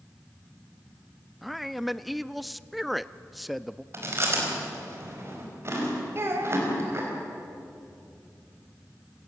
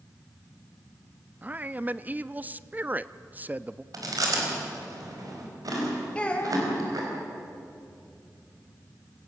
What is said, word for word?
I am an evil spirit, said the boy.